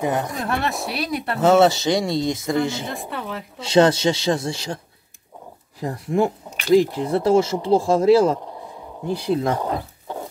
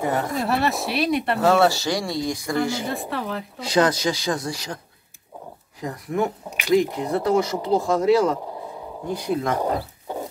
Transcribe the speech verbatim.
Ой, галашины там галашины есть. Галашины есть рыжие. А ну доставай. Сейчас, сейчас, сейчас, сейчас. Сейчас. Ну, видите, из-за того, что плохо грело, не сильно